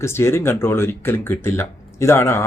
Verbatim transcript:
Steering control ഒരിക്കലും കിട്ടില്ല. ഇതാണ്